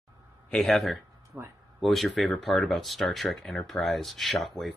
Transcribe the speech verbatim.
Hey, Heather. What? What was your favorite part about Star Trek Enterprise Shockwave